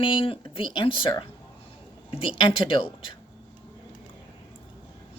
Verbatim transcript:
The answer, the antidote.